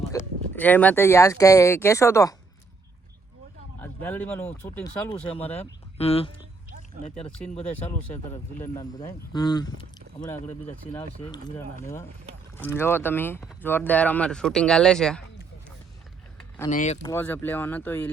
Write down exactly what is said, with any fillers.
જય માતાજી. આજ કઈ કેશો તો આજ બેલડીમાં શૂટિંગ ચાલુ છે અમારે. હમ અને અત્યારે સીન બધા ચાલુ છે અત્યારે વિલનના બધા. હમ હમણાં આગળ બીજા સીન આવશે હીરાના લેવા. જો તમે જોરદાર અમારે શૂટિંગ હાલે છે અને એક ક્લોઝઅપ લેવાનો હતો એ